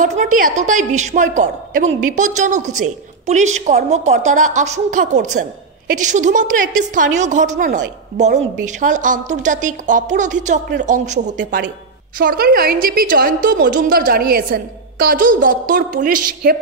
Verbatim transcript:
ঘটনাটি এতটাই বিস্ময়কর এবং বিপজ্জনক যে পুলিশ কর্মকর্তারা আশঙ্কা করছেন এটি শুধুমাত্র একটি স্থানীয় ঘটনা নয়, বরং বিশাল আন্তর্জাতিক অপরাধী চক্রের অংশ হতে পারে। সরকারি আইনজীবী জয়ন্ত মজুমদার জানিয়েছেন, কাজল দত্তর পুলিশ